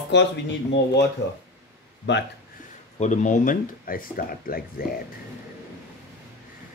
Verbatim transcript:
Of course we need more water, but for the moment I start like that.